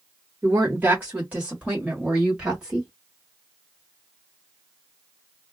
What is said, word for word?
You weren't vexed with disappointment, were you, Patsy?